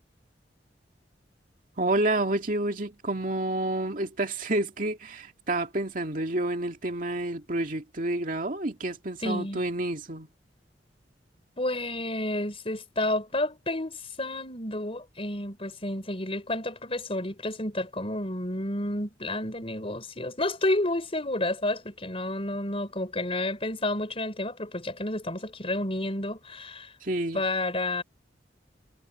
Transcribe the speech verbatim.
Hola, oye, oye, ¿cómo estás? Es que estaba pensando yo en el tema del proyecto de grado y ¿qué has pensado tú Sí, en eso? pues estaba pensando en, pues, en seguirle el cuento al profesor y presentar como un plan de negocios. No estoy muy segura, ¿sabes? Porque no, no, no, como que no he pensado mucho en el tema, pero pues ya que nos estamos aquí reuniendo Sí,